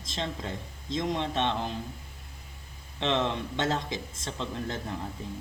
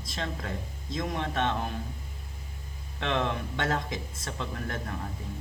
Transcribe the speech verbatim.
Siyempre, yung mga taong um, balakid sa pag-unlad ng ating